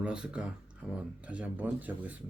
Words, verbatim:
몰랐을까 한번 다시 한번 재보겠습니다.